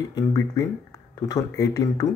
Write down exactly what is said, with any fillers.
in between two thousand eighteen to